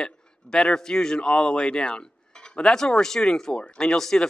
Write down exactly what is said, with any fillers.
better fusion all the way down. But that's what we're shooting for. And you'll see the